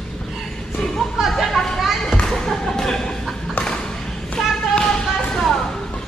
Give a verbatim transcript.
Sibuk kerja kan? Satu kosong.